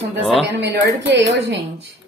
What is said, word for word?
Não tá sabendo melhor do que eu, gente.